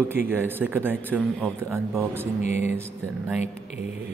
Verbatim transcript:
Okay guys, second item of the unboxing is the Nike Air.